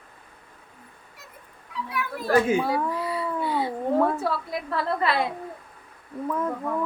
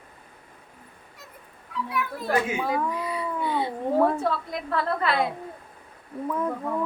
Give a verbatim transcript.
Chocolate ভালো খায়।